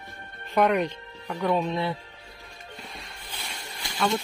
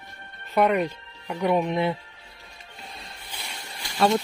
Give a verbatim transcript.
Форель огромная. А вот